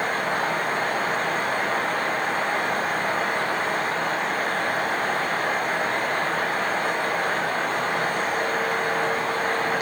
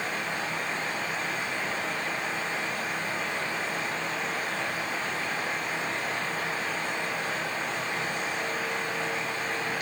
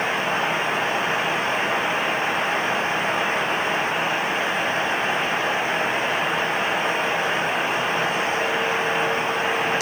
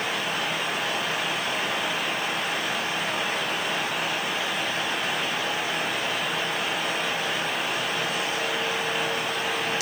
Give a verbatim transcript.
(no speech)